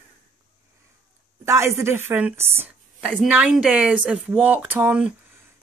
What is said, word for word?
That is the difference. That is nine days of walked on